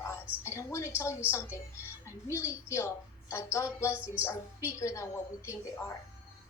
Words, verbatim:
us. And I want to tell you something. I really feel that God's blessings are bigger than what we think they are.